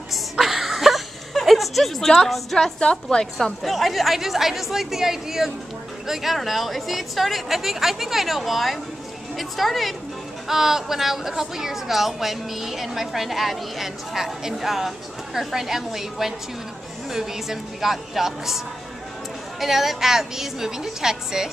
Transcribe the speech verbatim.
It's just, just ducks like dressed up like something. No, I just, I just, I just like the idea of, like, I don't know. It, it started, I think, I think I know why. It started uh, when I, a couple years ago, when me and my friend Abby and Kat, and uh, her friend Emily went to the movies and we got ducks. And now that Abby is moving to Texas,